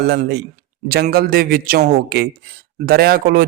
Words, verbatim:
ਲਈ ਜੰਗਲ ਦੇ ਵਿੱਚੋਂ ਹੋ ਕੇ ਦਰਿਆ ਕੋਲੋਂ